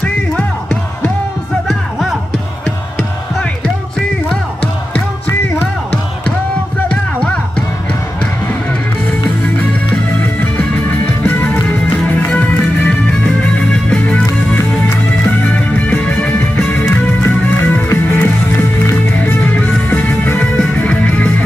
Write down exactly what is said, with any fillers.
七号红色大炮，哎，六七号，六七号红色大炮。